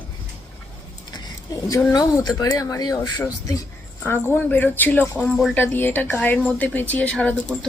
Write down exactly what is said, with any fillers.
এই জন্য হতে পারে আমার এই অস্বস্তি। আগুন বেরোচ্ছিল কম্বলটা দিয়ে, এটা গায়ের মধ্যে পেঁচিয়ে সারা দুপুর